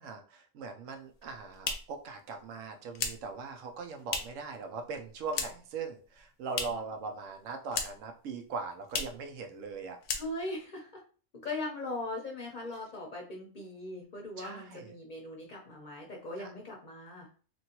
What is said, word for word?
อ่า เหมือนมัน อ่า โอกาสกลับมาจะมี แต่ว่าเขาก็ยังบอกไม่ได้หรอกว่าเป็นช่วงไหน ซึ่งเรารอมาประมาณ ณ ตอนนั้นนะ ปีกว่าเราก็ยังไม่เห็นเลยอะ เฮ้ย ก็ยังรอใช่ไหมคะ รอต่อไปเป็นปี เพื่อดูใชว่ามันจะมี่ เมนูนี้กลับมาไหม แต่ก็ใชยังไม่่ กลับมา